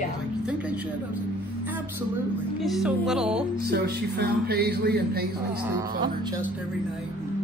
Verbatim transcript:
Yeah. Like, you think I should? I was like, absolutely. He's so little. So she found Paisley, and Paisley Aww. sleeps on her chest every night.